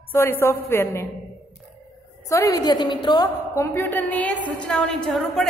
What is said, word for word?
Sorry સોફ્ટવેરને. Sorry વિદ્યાર્થી મિત્રો, કોમ્પ્યુટરને સૂચનાઓની જરૂર પડે